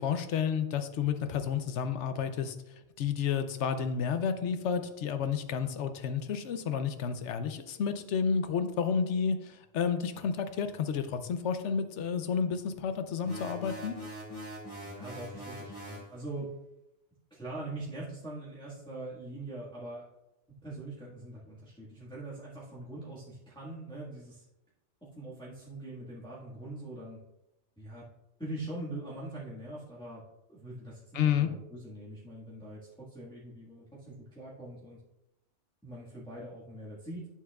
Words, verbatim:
vorstellen, dass du mit einer Person zusammenarbeitest, die dir zwar den Mehrwert liefert, die aber nicht ganz authentisch ist oder nicht ganz ehrlich ist mit dem Grund, warum die ähm, dich kontaktiert? Kannst du dir trotzdem vorstellen, mit äh, so einem Businesspartner zusammenzuarbeiten? Ja, doch. Also klar, mich nervt es dann in erster Linie, aber Persönlichkeiten sind halt unterschiedlich. Und wenn er das einfach von Grund aus nicht kann, ne, dieses offen auf einen zugehen mit dem wahren Grund so, dann ja, bin ich schon am Anfang genervt, aber würde das jetzt Mhm. nicht böse nehmen. Ich meine, wenn da jetzt trotzdem irgendwie, wenn man trotzdem gut klarkommt und man für beide auch einen Mehrwert sieht,